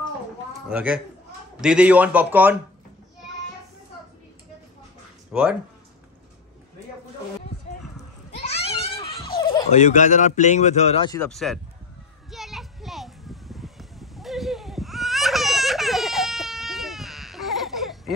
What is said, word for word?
Okay. Didi, you want popcorn? Yes. What? Oh, you guys are not playing with her, huh? She's upset. Yeah, let's play.